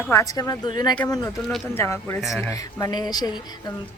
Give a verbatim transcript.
দেখো আজকে আমরা দুজনে কেমন নতুন নতুন জামা পরেছি, মানে সেই